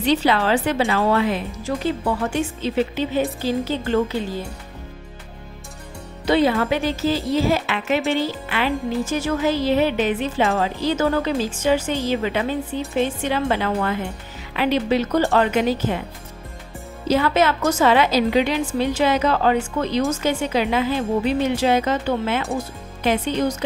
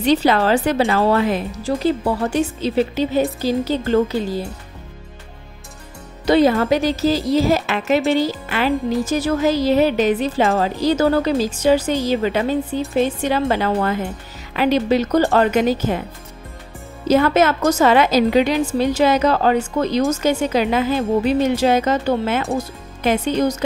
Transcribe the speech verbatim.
Easy flower से बना हुआ है जो कि बहुत ही इफ़ेक्टिव है स्किन के ग्लो के लिए। तो यहाँ पे देखिए ये है एकाई बेरी एंड नीचे जो है ये है डेजी फ्लावर। ये दोनों के मिक्सचर से ये विटामिन सी फेस सीरम बना हुआ है एंड ये बिल्कुल ऑर्गेनिक है। यहाँ पे आपको सारा इंग्रेडिएंट्स मिल जाएगा और इसको यूज़ कैसे करना है वो भी मिल जाएगा। तो मैं उस कैसे यूज़